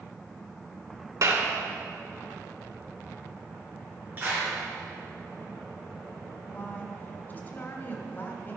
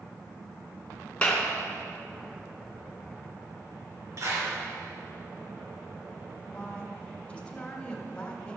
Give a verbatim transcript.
Why, just an army of laughing